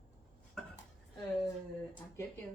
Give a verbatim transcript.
Uh, I'm kicking.